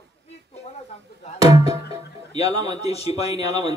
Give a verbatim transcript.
याला म्हणते शिपाई, याला म्हणते